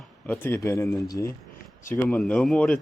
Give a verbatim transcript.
어떻게 변했는지. 지금은 너무 오래